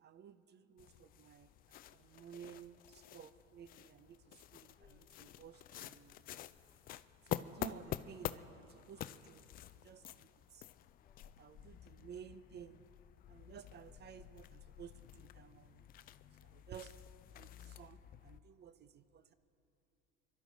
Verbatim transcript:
I won't do most of my uh, morning stuff. Maybe I need to sleep, I need to wash the so some of the things that I'm supposed to do, just sleep. I'll do the main thing. I'll just prioritize what I'm supposed to do that morning. I'll just focus on and do what is important.